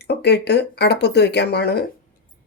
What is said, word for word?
ഒക്കെ ഇട്ട് അടപ്പത്ത് വയ്ക്കാൻ പാണ്.